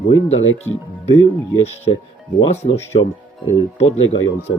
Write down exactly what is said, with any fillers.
Młyn Daleki był jeszcze własnością podlegającą